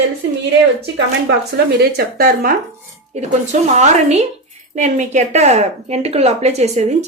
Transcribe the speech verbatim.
తెలిసి మీరే వచ్చి కమెంట్ బాక్స్ లో మీరే చెప్తారమ్మా. ఇది కొంచెం ఆరని నేను మీకు ఎట్ట ఎంటుకల్లో అప్లై చేసేది